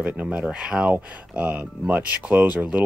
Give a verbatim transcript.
of it, no matter how uh, much clothes or little